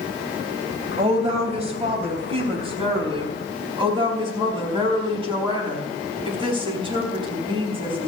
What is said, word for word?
O thou his father, Felix, verily, O thou his mother, verily, Joanna, if this interpreter means as